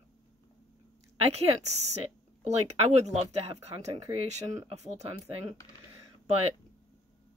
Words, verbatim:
I can't sit. Like, I would love to have content creation a full-time thing, but